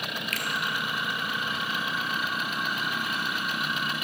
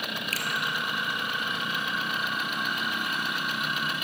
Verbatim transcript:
(no speech)